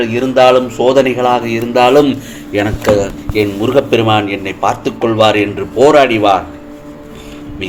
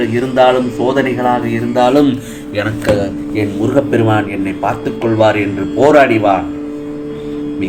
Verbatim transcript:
இருந்தாலும் சோதனைகளாக இருந்தாலும் எனக்கு என் முருகப்பெருமான் என்னை பார்த்து கொள்வார் என்று போராடிவார்.